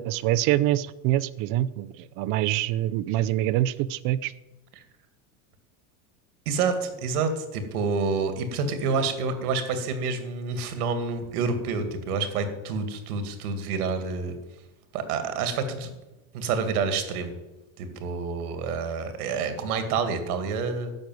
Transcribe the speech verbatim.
A Suécia nem se reconhece, por exemplo. Há mais, mais imigrantes do que suecos. Exato, exato, tipo, e portanto eu acho, eu, eu acho que vai ser mesmo um fenómeno europeu, tipo, eu acho que vai tudo, tudo, tudo virar, eh, pá, a- acho que vai tudo começar a virar a extremo, tipo, eh, é, como a Itália, a Itália